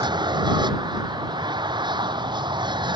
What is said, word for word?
(no speech)